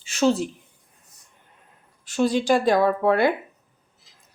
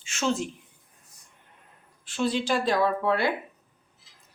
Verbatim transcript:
সুজি সুজিটা দেওয়ার পরে